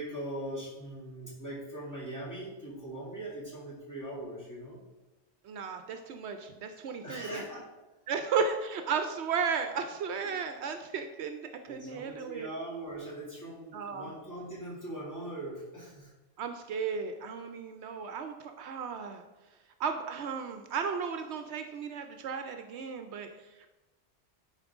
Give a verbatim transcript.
because mm, like from Miami to Colombia, it's only three hours. You know. Nah, that's too much. That's twenty-three then. I swear, I swear, I t- couldn't, I couldn't It's only handle three it. hours, and it's from one Um, continent to another. I'm scared. I don't even know. I would. pro- Ah, I um. I don't know what it's gonna take for me to have to try that again. But